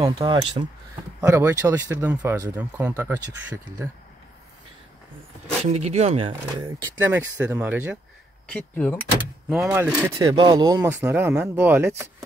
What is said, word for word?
Kontağı açtım. Arabayı çalıştırdığımı farz ediyorum. Kontak açık şu şekilde. Şimdi gidiyorum ya. E, kitlemek istedim aracı. Kilitliyorum. Normalde tetiğe bağlı olmasına rağmen bu alet